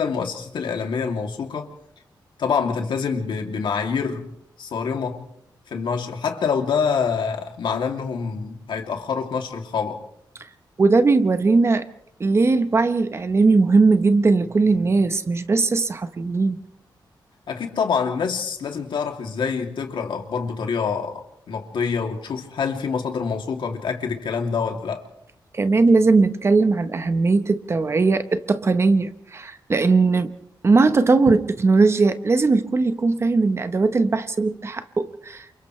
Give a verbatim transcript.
المؤسسات الإعلامية الموثوقة طبعا بتلتزم ب- بمعايير صارمة في النشر، حتى لو ده معناه إنهم هيتأخروا في نشر الخبر. وده بيورينا ليه الوعي الإعلامي مهم جدا لكل الناس مش بس الصحفيين. أكيد طبعا الناس لازم تعرف إزاي تقرأ الأخبار بطريقة نقدية، وتشوف هل في مصادر موثوقة بتأكد الكلام ده ولا لأ. كمان لازم نتكلم عن أهمية التوعية التقنية، لأن مع تطور التكنولوجيا لازم الكل يكون فاهم إن أدوات البحث والتحقق